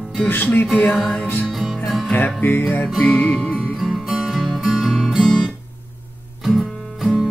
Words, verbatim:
through sleepy eyes, how happy I'd be.